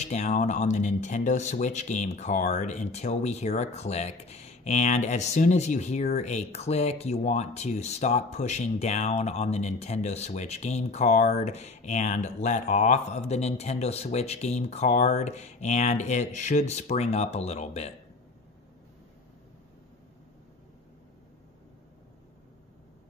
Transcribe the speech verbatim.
down on the Nintendo Switch game card until we hear a click. And as soon as you hear a click, you want to stop pushing down on the Nintendo Switch game card and let off of the Nintendo Switch game card, and it should spring up a little bit.